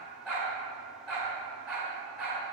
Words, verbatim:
(no speech)